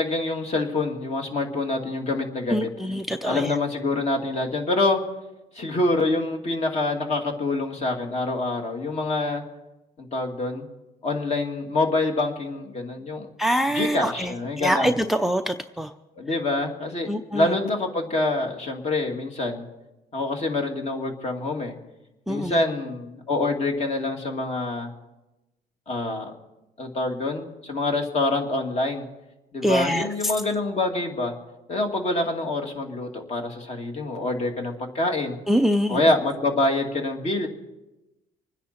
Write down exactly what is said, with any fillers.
Talagang yung cellphone, yung mga smartphone natin yung gamit na gamit. Mm, totoo Alam yan. naman siguro natin lahat yan. Pero siguro yung pinaka nakakatulong sa'kin araw-araw yung mga, anong tawag dun, online mobile banking gano'n, yung Ah, GCash, okey. gano'n, yung Yeah, ay gano'n. totoo, totoo. Oh, 'di ba? Kasi lalo Mm. na kapagka siyempre minsan, ako kasi meron din akong work from home, eh. Mm. Minsan o-order ka na lang sa mga, ah, anong tawag dun, sa mga restaurant online, 'di ba? Yung yung Yes. mga gano'ng bagay ba, lalo na 'pag wala ka ng oras magluto para sa sarili mo, order ka ng pagkain o Mm. kaya magbabayad ka ng bill.